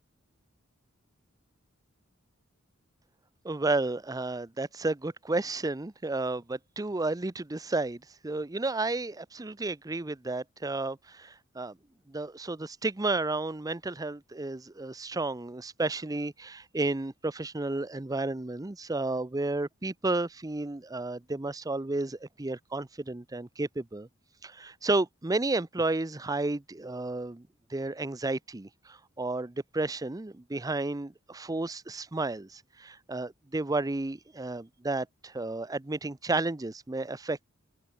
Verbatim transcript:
Well, uh, that's a good question, uh, but too early to decide. So, you know, I absolutely agree with that. Uh, uh, the so the stigma around mental health is uh, strong, especially in professional environments uh, where people feel uh, they must always appear confident and capable. So many employees hide uh, their anxiety or depression behind forced smiles. Uh, they worry uh, that uh, admitting challenges may affect